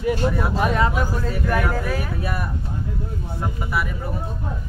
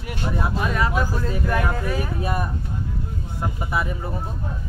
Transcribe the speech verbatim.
और यहाँ पे पुलिस ड्राई ले रहे हैं, सब बता रहे हैं हम लोगों को।